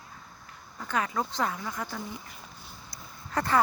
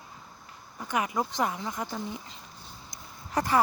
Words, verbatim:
อากาศลบสามนะคะตอนนี้ถ้าถ่าย